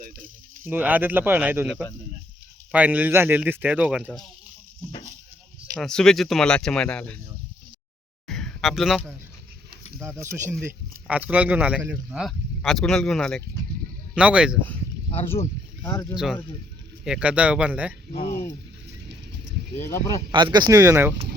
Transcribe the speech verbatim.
दोन आदतला पळणार आहे दोन्ही पण फायनली झालेलं दिसतंय दोघांचा. हां शुभेच्छा तुम्हाला आजच्या मैदानाला. आपलं नाव दादा सुशिंदे. आज कुणाला घेऊन आलाय आज कुणाला घेऊन आलाय नाव काय अर्जुन अर्जुन एका दावा बांधलाय. आज कसं नियोजन आहे